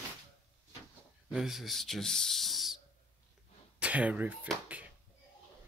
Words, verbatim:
This is just terrific.